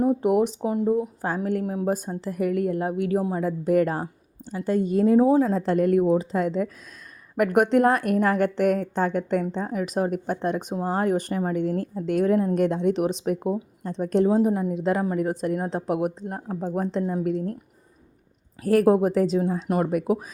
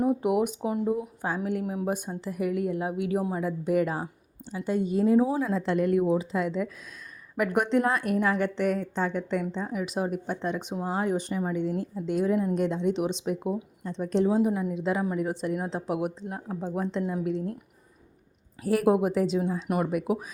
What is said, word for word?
ನಾನು ತೋರಿಸ್ಕೊಂಡು family members ಅಂತ ಹೇಳಿ ಎಲ್ಲ ವೀಡಿಯೋ ಮಾಡೋದು ಬೇಡ ಅಂತ ಏನೇನೋ ನನ್ನ ತಲೆಯಲ್ಲಿ ಓಡ್ತಾ ಇದೆ. ಬಟ್ ಗೊತ್ತಿಲ್ಲ ಏನಾಗತ್ತೆ ಎತ್ತಾಗತ್ತೆ ಅಂತ. ಎರಡು ಸಾವಿರದ ಇಪ್ಪತ್ತಾರಕ್ಕೆ ಸುಮಾರು ಯೋಚನೆ ಮಾಡಿದ್ದೀನಿ. ಆ ದೇವರೇ ನನಗೆ ದಾರಿ ತೋರಿಸ್ಬೇಕು ಅಥವಾ ಕೆಲವೊಂದು ನಾನು ನಿರ್ಧಾರ ಮಾಡಿರೋದು ಸರಿನೋ ತಪ್ಪೋ ಗೊತ್ತಿಲ್ಲ. ಆ ಭಗವಂತನ ನಂಬಿದ್ದೀನಿ. ಹೇಗೆ ಹೋಗುತ್ತೆ ಜೀವನ ನೋಡಬೇಕು.